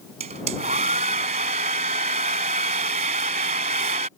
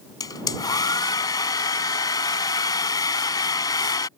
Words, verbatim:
(no speech)